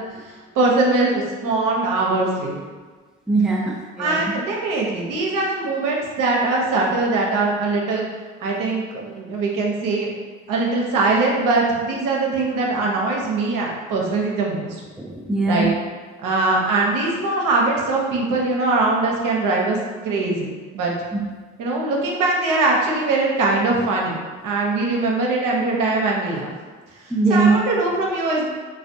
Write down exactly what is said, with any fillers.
person will respond hours later. Yeah, yeah. And definitely, these are the moments that are subtle, that are a little, I think mm, we can say a little silent, but these are the things that annoys me uh, personally the most, Yeah. right? Uh, and these small habits of people, you know, around us can drive us crazy. But, you know, looking back, they are actually very kind of funny. And we remember it every time and we laugh. So I Yeah. want to know from you, is